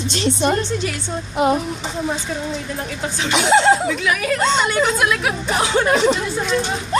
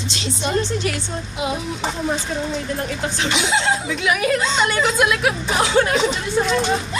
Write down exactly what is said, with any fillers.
Jason? Sino si Jason? Oo. Oh. Naka-mask ka ng may dalang itak sa biglang yun sa likod sa likod ko. Nagdala sa mga.